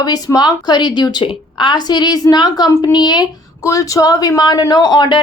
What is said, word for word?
ચોવીસમાં ખરીદ્યું છે. આ સિરીઝના કંપનીએ કુલ છ વિમાનનો ઓર્ડર